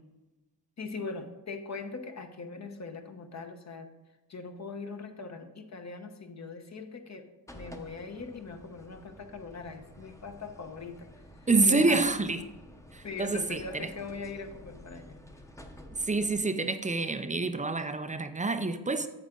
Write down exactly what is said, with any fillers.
Sí, sí, bueno, te cuento que aquí en Venezuela como tal, o sea, yo no puedo ir a un restaurante italiano sin yo decirte que me voy a ir y me voy a comer una pasta carbonara, es mi pasta favorita. ¿En Es serio? así. Listo. Sí, o sea, Entonces sí, yo sé tenés. que voy a ir a comer para allá. Sí, sí, sí, tenés que venir y probar la carbonara acá. Y después